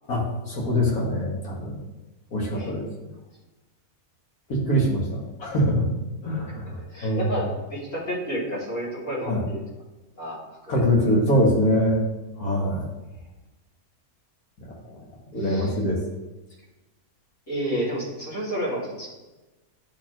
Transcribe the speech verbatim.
あ、そこですかね、多分。美味しかったです。びっくりしました。やっぱ出来たてっていうか、そういうところのメリットが確実、そうですね。はい。いや、羨ましいです。いえいえ、でもそれぞれの土地